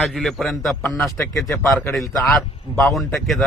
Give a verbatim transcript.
जुलैपर्यंत पन्नास टक्क्याच्या पार करेल तर आज बावन्न टक्के